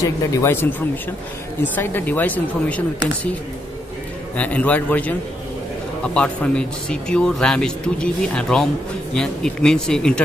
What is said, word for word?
Check the device information. Inside the device information we can see uh, Android version. Apart from its C P U, RAM is two G B and ROM, yeah, it means uh, inter